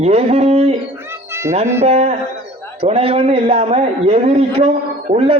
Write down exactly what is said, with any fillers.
எதிரி நண்ப துணைவன் இல்லாம எதிரிக்கும் உள்ள